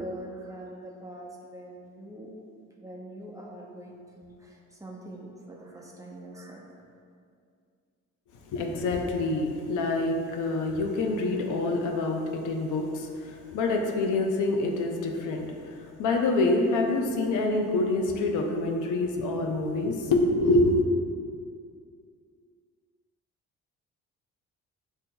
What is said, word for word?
learn from the past when you when you are going through something for the first time yourself. Exactly, like uh, you can read all about it in books, but experiencing it is different. By the way, have you seen any good history documentaries or movies?